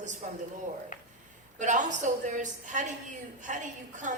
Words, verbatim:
was from the Lord. But also there's, how do you, how do you come